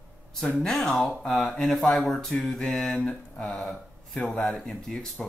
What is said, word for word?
So now, uh, and if I were to then uh, fill that empty exposure